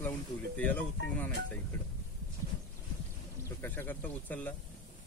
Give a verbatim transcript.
लावून ठेवली, ते याला उचलून आणायचा इकडं. तर कशा करता उचलला